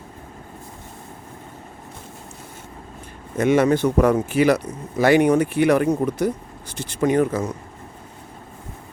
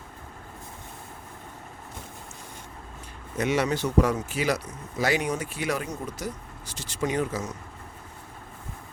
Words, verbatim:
எல்லாமே சூப்பராக இருக்கும். கீழே லைனிங் வந்து கீழே வரைக்கும் கொடுத்து ஸ்டிச் பண்ணியும் இருக்காங்க.